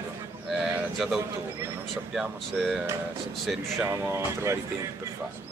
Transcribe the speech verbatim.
è già da ottobre, non sappiamo se, se, se riusciamo a trovare i tempi per farlo.